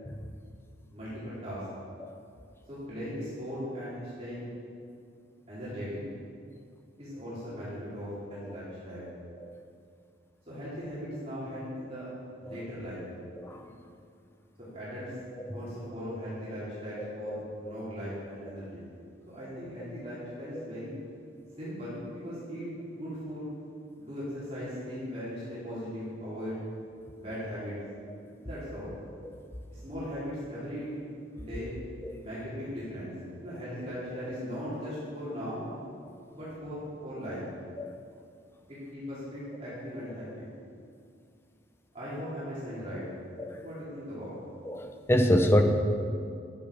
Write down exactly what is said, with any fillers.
multiple tasks. So playing sport and staying energetic is also a benefit of healthy lifestyle. So healthy habits now help in the later life. So adults also follow healthy lifestyles for long life and energy. So I think healthy lifestyle is very simple because eat good food, do exercise, sleep well, stay positive, avoid bad habits. That's all. Small habits every day make a big difference. You know, healthy lifestyle is not just for now, but for whole life. It keeps us fit, active, and happy. I hope I'm saying right. What do you think about? Yes, that's what